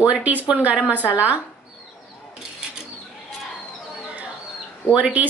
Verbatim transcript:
ஒரு டீஸ்பூன் கரம் மசாலா, ஒரு டீ